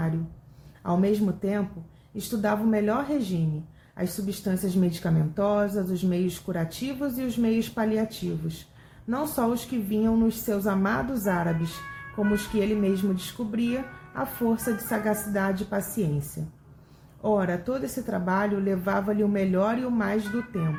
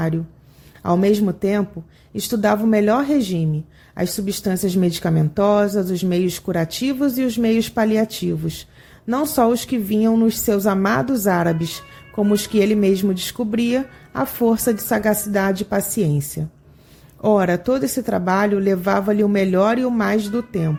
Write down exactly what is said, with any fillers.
Ao mesmo tempo, estudava o melhor regime, as substâncias medicamentosas, os meios curativos e os meios paliativos, não só os que vinham nos seus amados árabes, como os que ele mesmo descobria à força de sagacidade e paciência. Ora, todo esse trabalho levava-lhe o melhor e o mais do tempo.